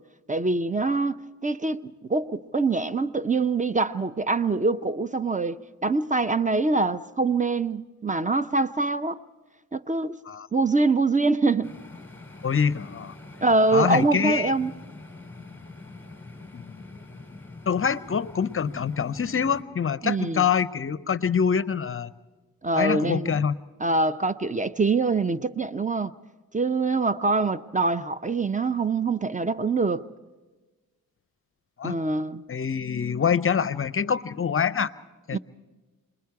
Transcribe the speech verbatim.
Tại vì nó cái cái bố cục nó nhảm lắm, tự dưng đi gặp một cái anh người yêu cũ xong rồi đắm say anh ấy là không nên, mà nó sao sao á, nó cứ À, vô duyên vô duyên. vô duyên à. Ờ, Ờ thì ông ok cái ông. tôi cũng thấy cũng cũng cần cận cận xíu xíu á, nhưng mà chắc Ừ. coi kiểu coi cho vui á nên là thấy nó Ờ cũng ok nên thôi. ờ, coi kiểu giải trí thôi thì mình chấp nhận đúng không, chứ nếu mà coi mà đòi hỏi thì nó không không thể nào đáp ứng được. Đó. Ừ. Thì quay trở lại về cái cốt truyện của vụ án à, thì Ừ.